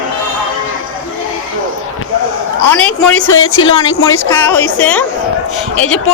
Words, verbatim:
অনেক মরিচ হয়েছিল, অনেক মরিচ খাওয়া হয়েছে। এই যে